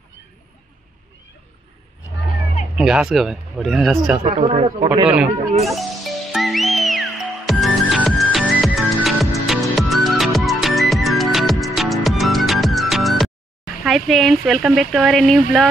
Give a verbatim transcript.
घास गए बढ़िया घास चास फोटो नहीं hi friends welcome back to our new blog.